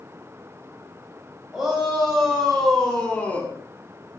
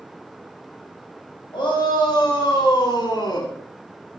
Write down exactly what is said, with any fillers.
Oh!